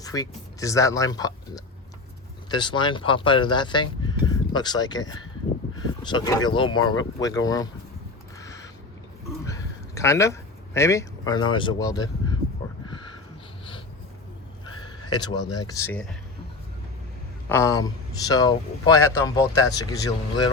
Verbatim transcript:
If we, does that line pop, this line pop out of that thing? Looks like it. So I'll give you a little more wiggle room. Kind of, maybe? Or no, is it welded? Or it's welded, I can see it. Um, so we'll probably have to unbolt that so it gives you a little